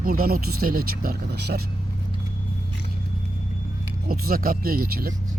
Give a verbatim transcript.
Buradan otuz TL çıktı arkadaşlar. otuza katlıya geçelim.